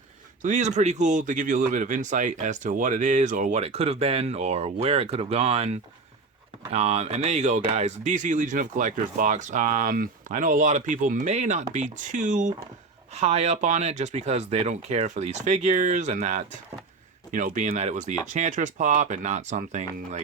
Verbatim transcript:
So these are pretty cool to give you a little bit of insight as to what it is or what it could have been or where it could have gone. Um, and there you go, guys. D C Legion of Collectors box. Um, I know a lot of people may not be too high up on it just because they don't care for these figures and that, you know, being that it was the Enchantress pop and not something like